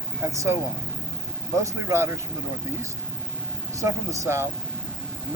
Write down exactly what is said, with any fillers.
and so on. Mostly riders from the Northeast, some from the South,